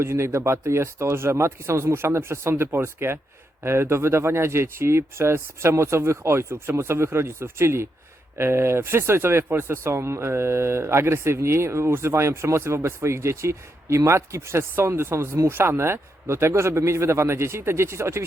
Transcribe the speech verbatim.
godzinnej debaty jest to, że matki są zmuszane przez sądy polskie do wydawania dzieci przez przemocowych ojców, przemocowych rodziców, czyli e, wszyscy ojcowie w Polsce są e, agresywni, używają przemocy wobec swoich dzieci i matki przez sądy są zmuszane do tego, żeby mieć wydawane dzieci. I te dzieci oczywiście